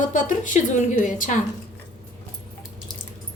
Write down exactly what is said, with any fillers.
पात्र शिजवून घेऊया छान.